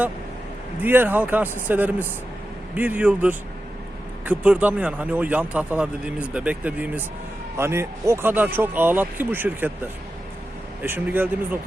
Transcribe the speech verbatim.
Diğer halka arz hisselerimiz bir yıldır kıpırdamayan, hani o yan tahtalar dediğimiz, bebek dediğimiz, hani o kadar çok ağlat ki bu şirketler. E şimdi geldiğimiz nokta